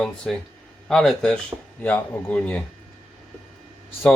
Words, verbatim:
ale też ja ogólnie